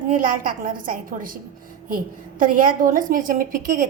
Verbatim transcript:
मी लाल टाकणारच आहे थोडीशी हे. तर ह्या दोनच मिरच्या मी फिक्के घेतले.